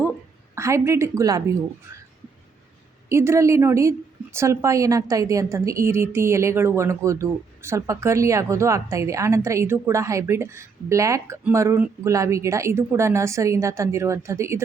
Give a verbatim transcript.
Hybrid ಗುಲಾಬಿ ಹೂವು. ಇದರಲ್ಲಿ ನೋಡಿ ಸ್ವಲ್ಪ ಏನಾಗ್ತಾ ಇದೆ ಅಂತಂದರೆ ಈ ರೀತಿ ಎಲೆಗಳು ಒಣಗೋದು, ಸ್ವಲ್ಪ ಕರ್ಲಿ ಆಗೋದು ಆಗ್ತಾಯಿದೆ. ಆನಂತರ ಇದು ಕೂಡ ಹೈಬ್ರಿಡ್ ಬ್ಲ್ಯಾಕ್ ಮರೂನ್ ಗುಲಾಬಿ ಗಿಡ. ಇದು ಕೂಡ ನರ್ಸರಿಯಿಂದ ತಂದಿರುವಂಥದ್ದು. ಇದ್ರ